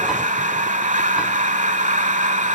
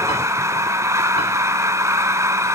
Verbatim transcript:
(no speech)